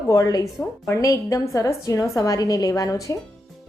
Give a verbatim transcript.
ગોળ લઈશું. ગોળને એકદમ સરસ ઝીણો સમારીને લેવાનો છે.